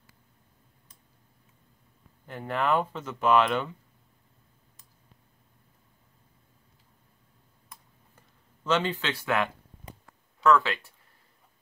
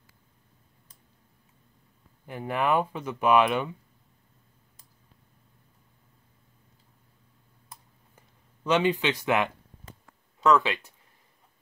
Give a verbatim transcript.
And now for the bottom. Let me fix that. Perfect.